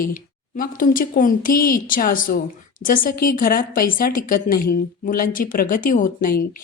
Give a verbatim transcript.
मग तुमची कोणतीही इच्छा असो, जसं की घरात पैसा टिकत नाही, मुलांची प्रगती होत नाही,